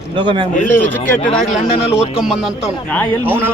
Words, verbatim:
ಒಳ್ಳೆ ಎಜುಕೇಟೆಡ್ ಆಗಿ ಲಂಡನ್ ಅಲ್ಲಿ ಓದ್ಕೊಂಡ್ ಬಂದಂತ